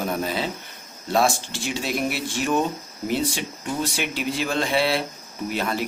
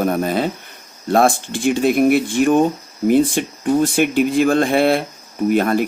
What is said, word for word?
बनाना है। Last digit देखेंगे zero means to से डिविजिबल है, टू यहाँ लिख